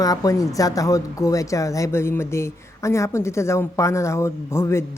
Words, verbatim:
आपण जात आहोत गोव्याच्या लायब्ररीमध्ये आणि आपण तिथे जाऊन पाहणार आहोत भव्य